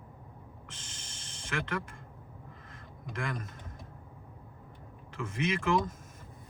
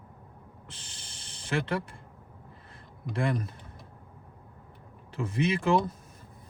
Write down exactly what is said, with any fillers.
setup, then to vehicle,